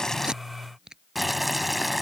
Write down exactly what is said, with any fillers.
(no speech)